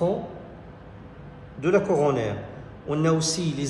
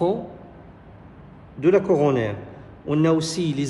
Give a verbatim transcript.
de la coronaire. On a aussi les